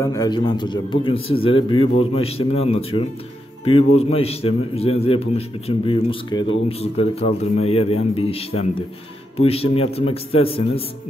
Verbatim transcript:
Ben Ercüment Hoca. Bugün sizlere büyü bozma işlemini anlatıyorum. Büyü bozma işlemi üzerinize yapılmış bütün büyü, muska ya da olumsuzlukları kaldırmaya yarayan bir işlemdir. Bu işlemi yaptırmak isterseniz